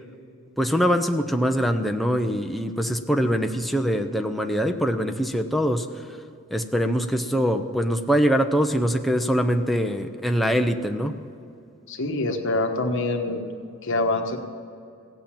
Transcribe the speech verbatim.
pues un avance mucho más grande, ¿no? Y, y, pues es por el beneficio de, de la humanidad y por el beneficio de todos. Esperemos que esto pues nos pueda llegar a todos y no se quede solamente en la élite, ¿no? Sí, esperar también que avance